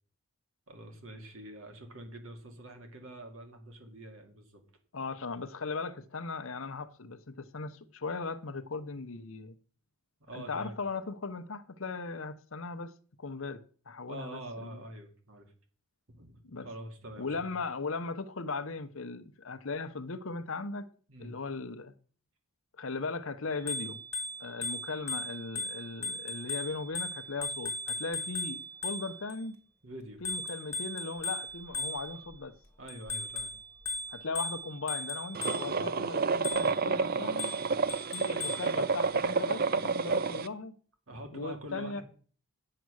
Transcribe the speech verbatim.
خلاص ماشي، شكرا جدا يا استاذ صلاح، احنا كده بقى لنا حداشر دقيقة يعني بالظبط. اه تمام، بس خلي بالك استنى، يعني انا هفصل بس انت استنى س- شويه لغايه ما الريكوردنج ي... انت اه عارف تمام. طبعا هتدخل من تحت هتلاقي هتستناها بس تكونفيرت اه تحولها بس اه ال... اه ايوه عارف. بس. خلاص تمام شكرا. ولما ولما تدخل بعدين في ال... هتلاقيها في الدوكيومنت عندك اللي هو امم. ال... خلي بالك هتلاقي فيديو، آه، المكالمه ال... ال... اللي هي بينه وبينك هتلاقيها صوت، هتلاقي في فولدر تاني فيديو. في المكالمتين اللي هم لا في الم... هم عايزين صوت بس. ايوه ايوه تمام. هتلاقي واحدة كومبايند أنا وأنت، وبعدين في هتلاقي تاني فولدر تاني في المكالمة بتاعتك أنت بس، اسم الراجل ظاهر، احط بقى كل والتانية واحد.